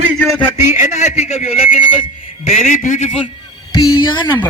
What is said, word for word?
zero thirty N I P ka भी होला कि बस very beautiful पिया नंबर